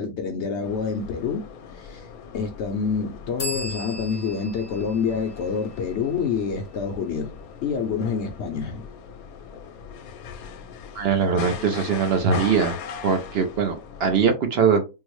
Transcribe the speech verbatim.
el tren del agua en Perú. Están todos los venezolanos están distribuidos entre Colombia, Ecuador, Perú y Estados Unidos, y algunos en España. Vaya, la verdad es que eso sí no lo sabía, porque, bueno, había escuchado